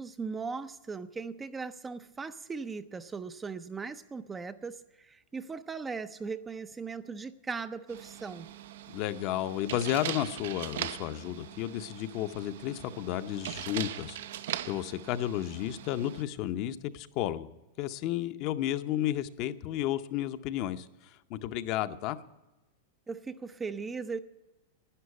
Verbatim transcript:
mostram que a integração facilita soluções mais completas e fortalece o reconhecimento de cada profissão. Legal. E baseado na sua na sua ajuda aqui, eu decidi que eu vou fazer três faculdades juntas. Eu vou ser cardiologista, nutricionista e psicólogo, porque assim eu mesmo me respeito e ouço minhas opiniões. Muito obrigado, tá? Eu fico feliz.